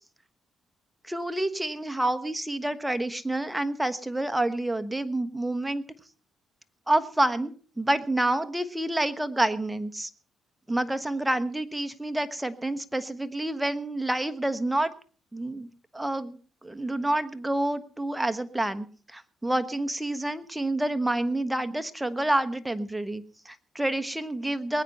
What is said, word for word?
truly change how we see the traditional and festival earlier. They m- moment of fun, but now they feel like a guidance. Makar Sankranti teach me the acceptance specifically when life does not mm, uh, do not go to as a plan. Watching season change the remind me that the struggle are the temporary. Tradition give the